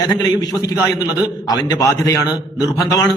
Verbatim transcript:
വേദങ്ങളെയും വിശ്വസിക്കുക എന്നുള്ളത് അവന്റെ ബാധ്യതയാണ്, നിർബന്ധമാണ്.